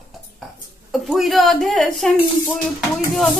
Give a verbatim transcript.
पुइरो अधे सेम पुइरो अधे